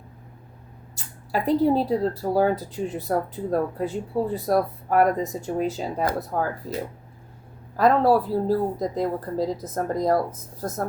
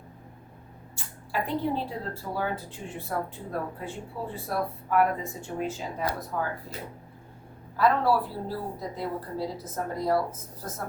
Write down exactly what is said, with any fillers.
I think you needed to, to learn to choose yourself too, though, because you pulled yourself out of this situation that was hard for you. I don't know if you knew that they were committed to somebody else. For some